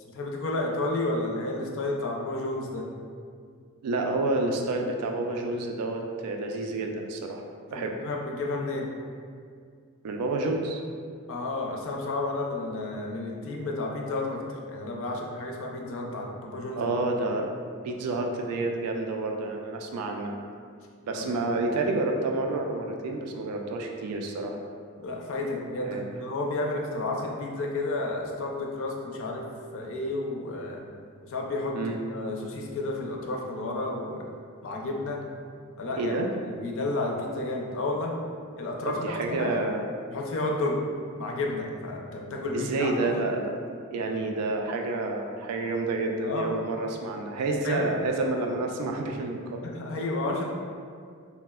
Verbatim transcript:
تحب تاكلها ايطالي ولا اللي هي الستايل بتاع بابا جونز ده؟ لا، هو الستايل بتاع بابا جونز دوت لذيذ جدا الصراحة، بحبه. بتجيبها بتجيبها منين؟ من بابا جونز. اه بس انا بصراحه انا من من التيم بتاع بيتزا هات اكتر، يعني انا بعشق حاجه اسمها بيتزا هات عن بابا جونز قوي. اه، ده بيتزا هات ديت جامدة برضه، يعني أنا أسمع عنها. بس ما يتهيألي جربتها مرة ولا مرتين، بس ما جربتهاش كتير الصراحة. لا فايتك بجد، آه، ان هو بيعمل اختراعات في البيتزا كده، ستافد كراست مش عارف ايه و- وساعات بيحط أمم. آه، سوسيس كده في الاطراف من ورا ومع جبنه. لا ايه يعني ده؟ بيدلع البيتزا جامد اه والله. طب الاطراف دي حاجة. نفسها بيحط فيها هوت دوج مع جبنه، فانت بتاكل بيتزا ازاي ده؟ حرفيا. يعني ده حاجة حاجة جامدة جدا، دي اه أول مرة أسمع عنها. هذا حرفيا. هذا ما لم نسمع به من قبل. ايوه ما اعرفش